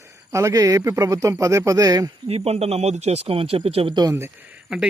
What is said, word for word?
అలాగే ఏపీ ప్రభుత్వం పదే పదే ఈ పంట నమోదు చేసుకోమని చెప్పి చెబుతోంది. అంటే